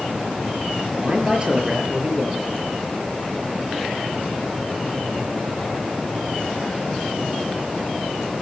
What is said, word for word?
Mind by telegraph will be going.